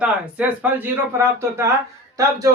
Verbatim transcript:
है, शेषफल जीरो प्राप्त होता है, तब जो